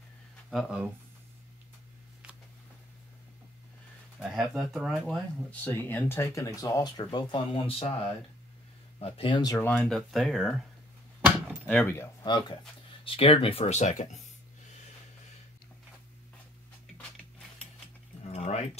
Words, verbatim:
Uh-oh. I have that the right way? Let's see, intake and exhaust are both on one side. My pins are lined up there. There we go. Okay. Scared me for a second. All right.